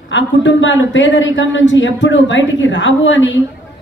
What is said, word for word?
ఆ కుటుంబాలు పేదరికం నుంచి ఎప్పుడు బయటికి రావు అని